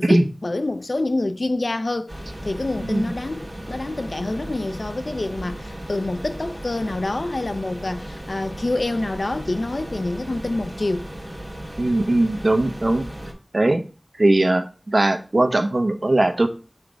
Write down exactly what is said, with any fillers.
viết bởi một số những người chuyên gia hơn thì cái nguồn tin nó đáng nó đáng tin cậy hơn rất là nhiều so với cái việc mà từ một TikToker nào đó hay là một uh, Q L nào đó chỉ nói về những cái thông tin một chiều. Ừ, ừ, đúng đúng đấy thì uh, và quan trọng hơn nữa là tôi